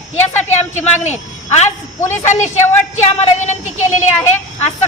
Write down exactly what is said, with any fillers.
यासाठी आमची मागणी. आज पोलिसांनी शेवटची आम्हाला विनंती केलेली आहे. आज